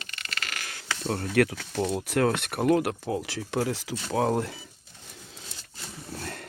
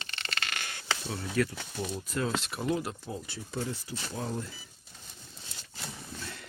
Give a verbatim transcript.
Тоже, де тут пол? Це ось колода, пол, чи переступали.